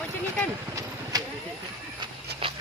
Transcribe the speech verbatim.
Macam ni kan?